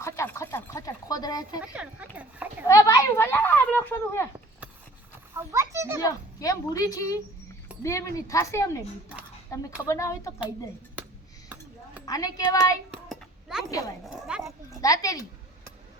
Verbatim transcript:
ખચર ખચર ખચર ખોદ રહે છે ખચર ખચર ખચર એ ભાઈ ભલા આ બ્લોક શરૂ છે હવે બચી દે કેમ ભૂરી છી બે મિનિટ થાશે અમને બીતા તમને ખબર ના હોય તો કહી દે આને કહેવાય શું કહેવાય દાંતેરી